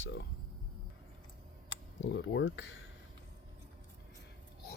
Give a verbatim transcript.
So will it work?